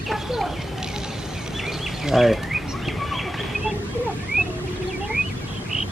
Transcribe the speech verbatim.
All right.